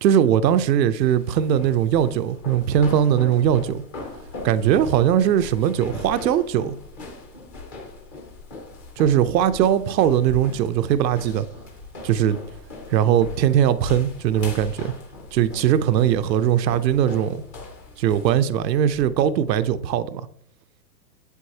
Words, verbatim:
就是我当时也是喷的那种药酒，那种偏方的那种药酒，感觉好像是什么酒，花椒酒，就是花椒泡的那种酒，就黑不拉几的，就是然后天天要喷，就那种感觉，就其实可能也和这种杀菌的这种就有关系吧，因为是高度白酒泡的嘛。